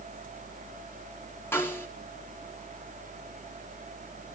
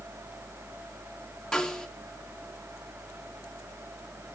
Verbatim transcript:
(no speech)